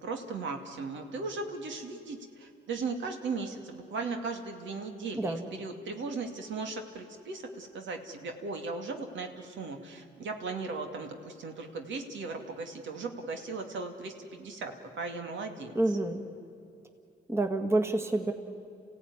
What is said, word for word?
Просто максимум. Ты уже будешь видеть даже не каждый месяц, а буквально каждые две недели. И в Да. период тревожности сможешь открыть список и сказать себе: "Ой, я уже вот на эту сумму, я планировала там, допустим, только двести евро погасить, а уже погасила целых двести пятьдесят. Какая я молодец". Мгм. Да, как больше себе